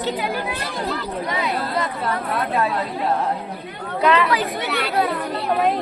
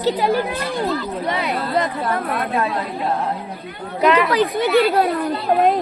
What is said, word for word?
पैसे